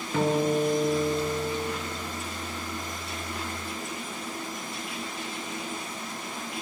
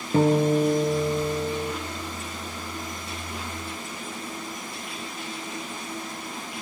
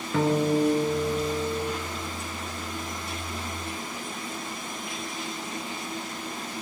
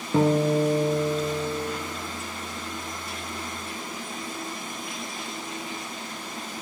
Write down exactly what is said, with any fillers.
(no speech)